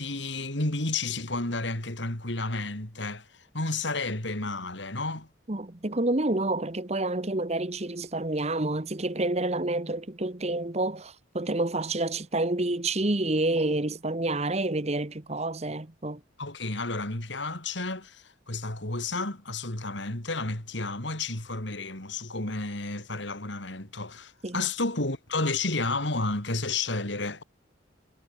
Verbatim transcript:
Sì, in bici si può andare anche tranquillamente, non sarebbe male, no? No, secondo me no, perché poi anche magari ci risparmiamo, anziché prendere la metro tutto il tempo, potremmo farci la città in bici e risparmiare e vedere più cose, ecco. Ok, allora mi piace questa cosa, assolutamente, la mettiamo e ci informeremo su come fare l'abbonamento. A Sì. sto punto decidiamo anche se scegliere